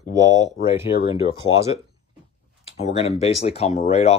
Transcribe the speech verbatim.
wall right here. We're gonna do a closet. And we're gonna basically come right off